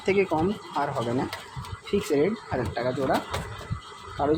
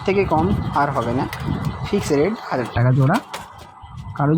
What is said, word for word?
থেকে কম আর হবে না, ফিক্স রেট হাজার টাকা জোড়া। কারো